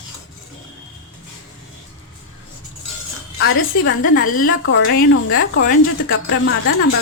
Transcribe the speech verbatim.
அரிசி வந்து நல்லா குழையணுங்க. குழைஞ்சதுக்கு அப்புறமா தான் நம்ம